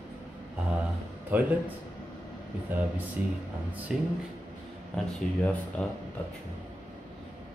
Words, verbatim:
a toilet with a W C and sink, and here you have a bathroom.